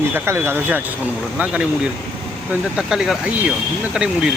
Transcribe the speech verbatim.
இங்கே தக்காளி இருக்குது, அதை வச்சு அட்ஜஸ்ட் பண்ண முடியும். எல்லாம் கடை மூடி இருக்குது. இப்போ இந்த தக்காளி கடை ஐயோ இந்த கடை மூடி இருக்குது.